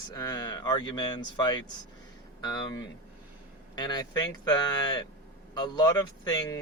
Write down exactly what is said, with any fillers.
uh, arguments, fights. Um, and I think that a lot of things